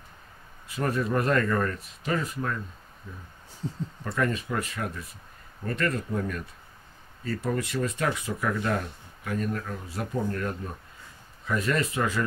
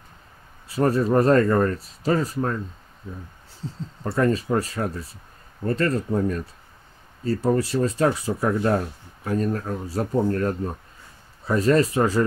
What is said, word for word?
смотрит в глаза и говорит: тоже смайл? Да. Пока не спросишь адрес. Вот этот момент. И получилось так, что когда они запомнили одно: хозяйство